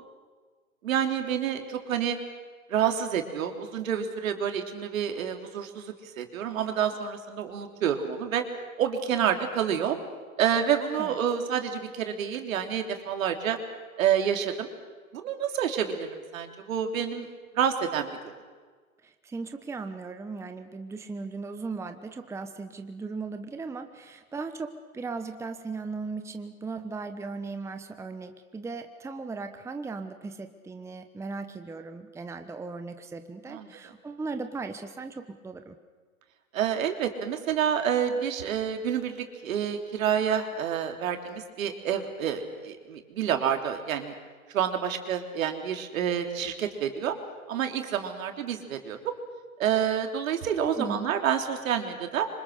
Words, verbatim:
Yani, beni çok, hani, rahatsız ediyor. Uzunca bir süre, böyle, içimde bir, eee, huzursuzluk hissediyorum ama daha sonrasında unutuyorum onu ve o bir kenarda kalıyor. Eee, ve bunu, Evet. ııı, sadece bir kere değil, yani, defalarca, eee, yaşadım. Bunu nasıl aşabilirim sence? Bu benim rahatsız eden bir durum. Seni çok iyi anlıyorum. Yani, bir düşünüldüğünde uzun vadede çok rahatsız edici bir durum olabilir ama daha çok birazcık daha seni anlamam için buna dair bir örneğin varsa örnek, bir de tam olarak hangi anda pes ettiğini merak ediyorum genelde o örnek üzerinde. Anladım. Onları da paylaşırsan çok mutlu olurum. Eee, elbette. Mesela, eee, bir, eee, günübirlik, eee, kiraya, eee, verdiğimiz bir ev, eee, vi villa vardı. Yani, şu anda başka, yani, bir, eee, şirket veriyor ama ilk zamanlarda biz veriyorduk. Eee, dolayısıyla o Tamam. zamanlar ben sosyal medyada